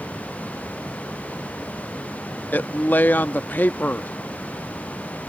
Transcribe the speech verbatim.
It lay on the paper.